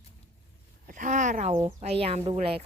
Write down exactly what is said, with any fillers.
ถ้าเราพยายามดูแล